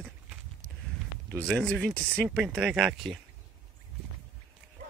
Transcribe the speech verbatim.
duzentos e vinte e cinco para entregar aqui.